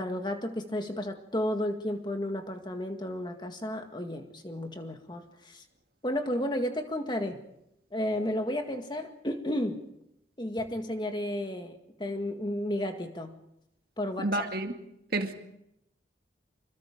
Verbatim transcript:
Para el gato que está, se pasa todo el tiempo en un apartamento, en una casa, oye, sí, mucho mejor. Bueno, pues bueno, ya te contaré. Eh, me lo voy a pensar y ya te enseñaré de, mi gatito por WhatsApp. Vale, perfecto.